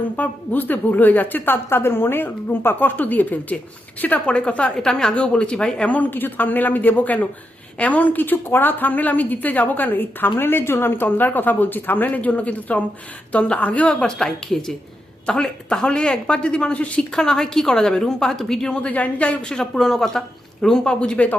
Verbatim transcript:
রুম্পা বুঝতে ভুল হয়ে যাচ্ছে, তাদের মনে রুম্পা কষ্ট দিয়ে ফেলছে, সেটা পরে কথা। এটা আমি আগেও বলেছি ভাই, এমন কিছু থাম্বনেল আমি দেবো কেন, এমন কিছু করা থাম্বনেল আমি দিতে যাব কেন? এই থাম্বনেলের জন্য আমি তন্দ্রার কথা বলছি, থাম্বনেলের জন্য কিন্তু তন্দ্রা আগেও একবার স্ট্রাইক খেয়েছে। তাহলে তাহলে একবার যদি মানুষের শিক্ষা না হয় কি করা যাবে? রুম্পা হয়তো ভিডিওর মধ্যে যায়নি, যাই হোক সেসব পুরোনো কথা, রুম্পা বুঝবে।